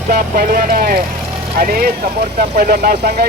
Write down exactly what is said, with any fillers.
पहलवान आहे आणि समोरचा पहिलं नाव सांगा.